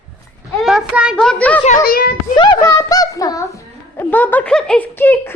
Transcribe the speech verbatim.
Evet. Bak sanki dışarıya. Sus, sus, sus. Bakın eski